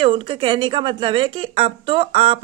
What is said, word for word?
उनका कहने का मतलब है कि अब तो आप